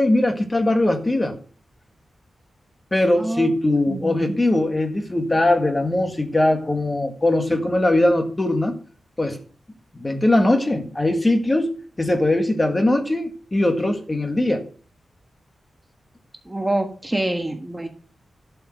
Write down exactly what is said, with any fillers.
mira, aquí está el barrio Bastida. Pero si tu objetivo es disfrutar de la música, como conocer cómo es la vida nocturna, pues vente en la noche. Hay sitios que se puede visitar de noche y otros en el día. Ok, bueno.